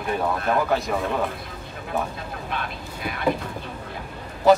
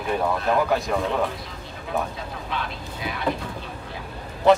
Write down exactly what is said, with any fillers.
OK 啦，听我介绍就好啦。来，我